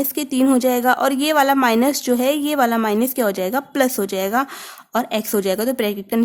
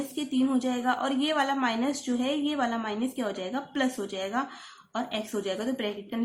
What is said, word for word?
इसके तीन हो जाएगा और ये वाला माइनस जो है ये वाला माइनस क्या हो जाएगा प्लस हो जाएगा और एक्स हो जाएगा। तो ब्रैकेट का